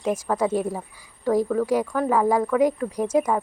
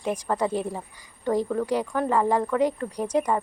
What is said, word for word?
তেজপাতা দিয়ে দিলাম। তো এইগুলোকে এখন লাল লাল করে একটু ভেজে তার